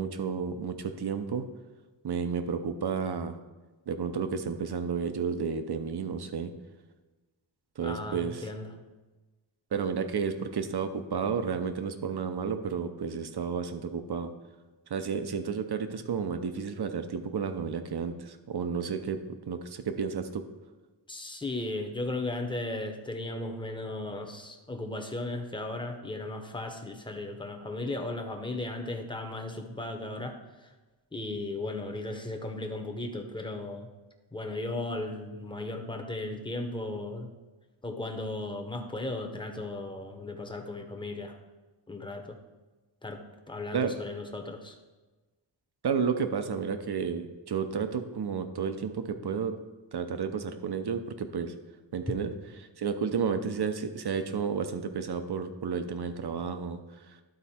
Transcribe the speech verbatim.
mucho, mucho tiempo. Me, me preocupa de pronto lo que estén pensando ellos de, de mí, no sé. Entonces, Ah, pues, entiendo. pero mira que es porque he estado ocupado, realmente no es por nada malo, pero pues he estado bastante ocupado. O sea, si- siento yo que ahorita es como más difícil pasar tiempo con la familia que antes, o no sé qué, no sé qué piensas tú. Sí, yo creo que antes teníamos menos ocupaciones que ahora y era más fácil salir con la familia o la familia antes estaba más desocupada que ahora y bueno, ahorita sí se complica un poquito, pero bueno, yo la mayor parte del tiempo o cuando más puedo trato de pasar con mi familia un rato, estar hablando sobre Claro, nosotros. claro, es lo que pasa, mira que yo trato como todo el tiempo que puedo tratar de pasar con ellos, porque pues, ¿me entiendes? Sino que últimamente se ha, se ha hecho bastante pesado por, por lo del tema del trabajo.